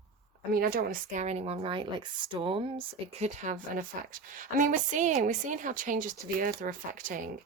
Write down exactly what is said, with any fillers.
I mean, I don't want to scare anyone, right? Like storms, it could have an effect. I mean, we're seeing, we're seeing how changes to the earth are affecting